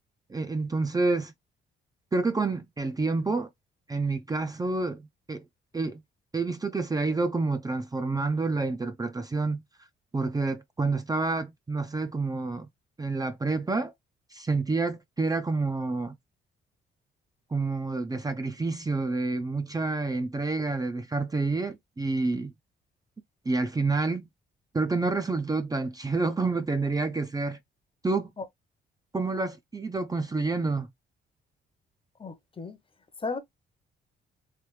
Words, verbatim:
E- entonces, creo que con el tiempo, en mi caso, he, he- he visto que se ha ido como transformando la interpretación, porque cuando estaba, no sé, como en la prepa, sentía que era como como de sacrificio, de mucha entrega, de dejarte ir y, y al final creo que no resultó tan chido como tendría que ser. ¿Tú O- cómo lo has ido construyendo? ok. ¿Sabes?